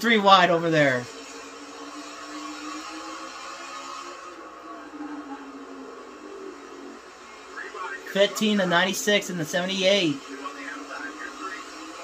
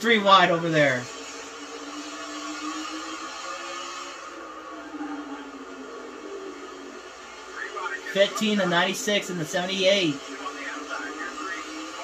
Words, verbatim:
Three wide over there. fifteen, the ninety-six, and the seventy-eight.